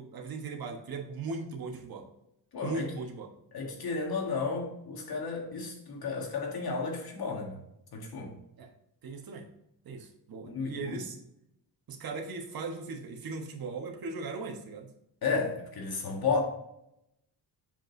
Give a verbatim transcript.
a vida inteira em base, porque ele é muito bom de futebol. Pô, é Muito bom de que, bola. é que querendo ou não, os caras os cara têm aula de futebol, né? Então, tipo, É, tem isso também. Tem isso. Bom, e eles, os caras que fazem educação física e ficam no futebol é porque eles jogaram antes, tá ligado? é, porque eles são bom.